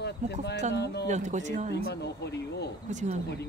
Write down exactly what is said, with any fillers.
もうこっからのじゃなくてこっち側なんですか。こっち側。